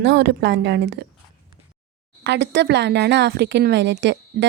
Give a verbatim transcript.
ഒരു പ്ലാന്റാണിത്. അടുത്ത പ്ലാന്റാണ് ആഫ്രിക്കൻ വയലറ്റ്.